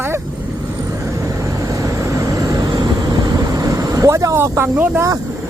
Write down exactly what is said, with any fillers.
กลัวจะออกฝั่งนู้นนะ